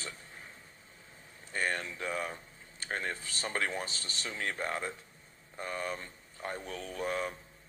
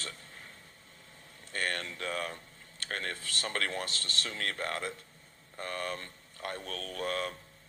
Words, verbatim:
And uh, and if somebody wants to sue me about it, um, I will uh,